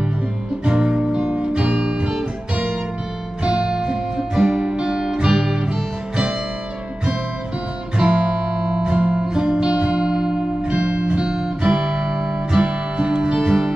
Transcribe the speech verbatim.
(no speech)